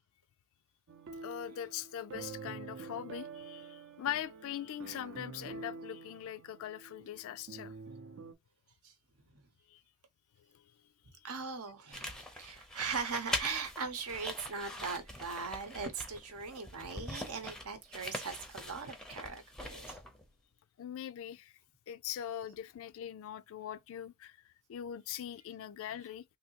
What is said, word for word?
Uh, that's the best kind of hobby. My paintings sometimes end up looking like a colorful disaster. Oh, I'm sure it's not that bad. It's the journey, right? And I bet yours has a lot of character. Maybe it's uh, definitely not what you you would see in a gallery.